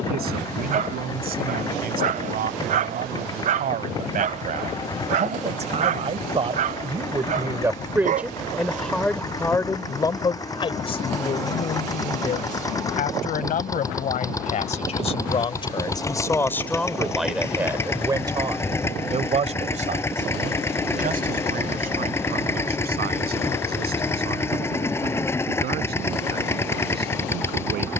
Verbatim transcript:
hiss of wind-blown sand against the rock and the rumble of the car in the background. All the time I thought you were being a frigid and hard-hearted lump of ice you were really being base. After a number of blind passages and wrong turns, he saw a stronger light ahead and went on. There was no sign of land, just his range light from exercise and resistance on the guards knew that he could wait